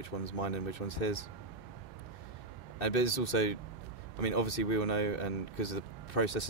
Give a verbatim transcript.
which one's mine and which one's his. And, but it's also, I mean, obviously we all know, and because of the process